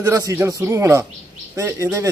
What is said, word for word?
ਜਿਹੜਾ ਸੀਜ਼ਨ ਸ਼ੁਰੂ ਹੋਣਾ ਤੇ ਇਹਦੇ